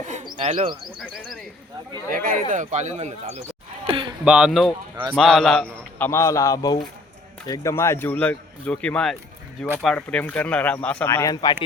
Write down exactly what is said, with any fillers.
hello हे काय इथं कॉलेज मधनं चालू भावनो मावाला आम्हाला भाऊ एकदम मा जीवलग जो की मा जीवापाड प्रेम करणारा मासा आर्यन पाटील